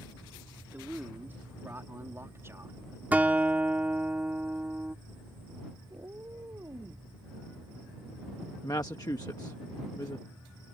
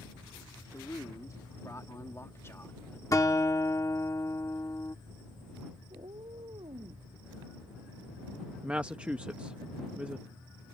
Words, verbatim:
The wound brought on Lockjaw. Massachusetts. Visit